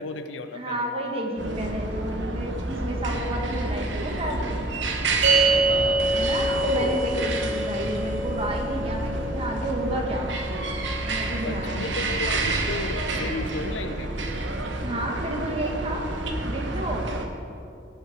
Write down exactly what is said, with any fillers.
वो देखी हो ना हाँ, मैंने? वही देखी थी मैंने जो मतलब इसमें सातों पाँचों में बताई थी ना शायद। है ना? तो मैंने वही देखी थी भाई मेरे को रहा ही नहीं यार इसमें आगे होगा क्या? समझ ही नहीं आया। बच्चे तो फिर इसके ऊपर स्टोरी थोड़ी लाएँगे। हाँ, फिर तो यही था। देखो